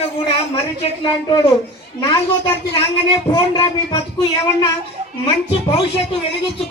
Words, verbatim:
కూడా మర్రి చెట్లు అంటాడు. నాలుగో తరగతి రాగానే ఫోన్ రా మీ బతుకు ఏమన్నా మంచి భవిష్యత్తు వెలిగించు